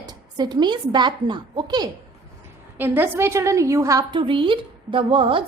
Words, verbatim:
Sit means bat na. Okay. In this way, children, you have to read the words